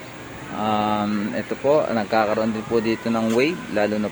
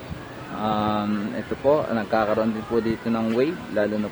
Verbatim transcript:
Um, ito po, nagkakaroon din po dito ng wave, lalo na